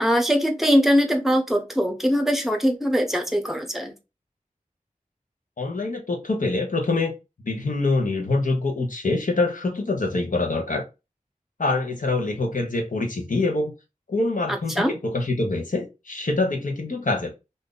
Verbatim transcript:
আ সেক্ষেত্রে ইন্টারনেটে পাওয়া তথ্য কিভাবে সঠিকভাবে যাচাই করা যায়? অনলাইনে তথ্য পেলে প্রথমে বিভিন্ন নির্ভরযোগ্য উৎসে সেটার সত্যতা যাচাই করা দরকার। আর এছাড়াও লেখকের যে পরিচিতি এবং কোন মাধ্যম আচ্ছা, থেকে প্রকাশিত হয়েছে সেটা দেখলে কিন্তু কাজে লাগে।